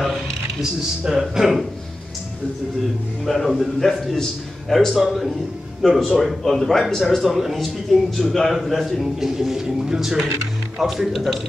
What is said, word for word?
This is uh, the, the, the man on the left is Aristotle, and he, no, no, sorry, on the right is Aristotle, and he's speaking to the guy on the left in in, in, in military outfit, and that's